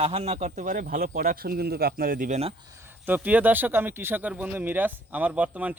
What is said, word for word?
আহার না করতে পারে ভালো প্রোডাকশন কিন্তু আপনারা দিবে না। তো প্রিয় দর্শক, আমি কৃষকের বন্ধু মিরাজ। আমার বর্তমান